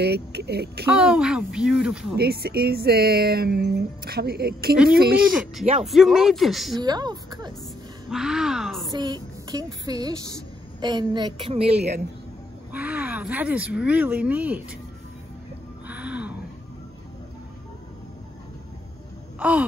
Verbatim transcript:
A, a king. Oh, how beautiful! This is um, how, a kingfish. And you made it. Yeah, of you course. made this. Yeah, of course. Wow. See, kingfish and a chameleon. Wow, that is really neat. Wow. Oh.